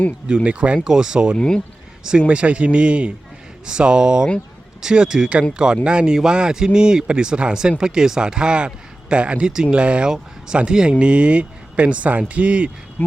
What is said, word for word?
อยู่ในแคว้นโกศลซึ่งไม่ใช่ที่นี่สองเชื่อถือกันก่อนหน้านี้ว่าที่นี่ประดิษฐานเส้นพระเกศาธาตุแต่อันที่จริงแล้วสถานที่แห่งนี้เป็นสถานที่